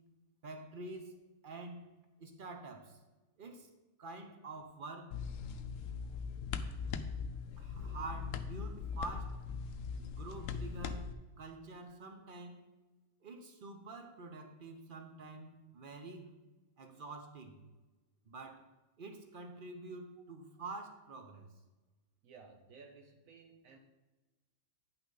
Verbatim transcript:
factories, and startups. It's kind of work hard, build fast, grow bigger culture sometime. It's super productive, sometimes very exhausting, but it's contribute to fast progress. Yeah, their discipline and